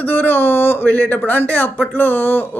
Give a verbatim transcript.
దూరం వెళ్ళేటప్పుడు అంటే అప్పట్లో